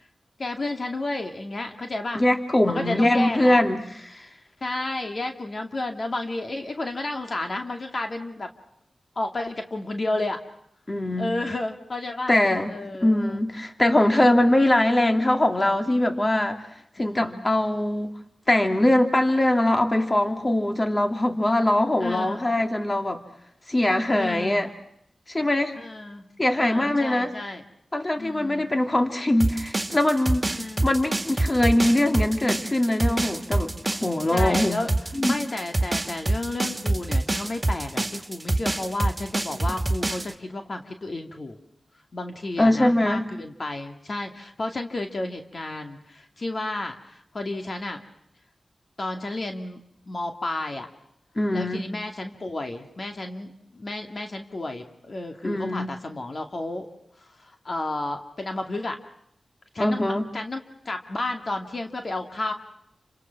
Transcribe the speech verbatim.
แกเพื่อนฉันด้วยอย่างเงี้ยเข้าใจป่ะแยกกลุ่มมันก็จะต้แยองกแก้เพื่อนใช่แยกกลุ่มย้ำเพื่อนแล้วบางทีไอ้ไอ้คนนั้นก็น่าสงสารนะมันก็กลายเป็นแบบออกไปจากกลุ่มคนเดียวเลยอ่ะอืเออ ม เข้าใจป่ะแต่เอออืมแต่ของเธอมันไม่ร้ายแรงเท่าของเราที่แบบว่าถึงกับเอาแต่งเรื่องปั้นเรื่องแล้วเอาไปฟ้องครูจนเราแบบว่าร้องห่มเออร้องไห้จนเราแบบเสียหาเอยอ่ะอใช่ไหมเออเสียเออหายมากเลยใช่นะใช่ทั้งทั้งอืที่มันมไม่ได้เป็นความจริงแล้วมันอืม มันไม่เคยมีเรื่องงั้นเกิดขึ้นเลยเนี่ยโอ้โหแต่แบบโหเราใช่แล้วไม่แต่แต่แต่เรื่องเรื่องครูเนี่ยก็ไม่แปลกอะที่ครูไม่เชื่อเพราะว่าฉันจะบอกว่าครูเขาจะคิดว่าความคิดตัวเองถูกบางทีอะนะเออใช่ไหมมากเกินไปใช่เพราะฉันเคยเจอเหตุการณ์ที่ว่าพอดีฉันอะตอนฉันเรียนมปลายอะอืมแล้วทีนี้แม่ฉันป่วยแม่ฉันแม่แม่ฉันป่วยเออคือืมอเขาผ่าตัดสมองแล้วเขาเออเป็นอัมพฤกษ์อะฉันต้องอือฮะฉันต้องกลับบ้านตอนเที่ยงเพื่อไปเอาข้าว